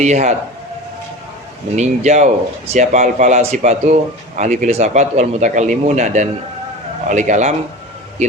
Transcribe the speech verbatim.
lihat, meninjau siapa al-falasifatu, ahli filsafat, wal mutakallimuna, dan ahli kalam,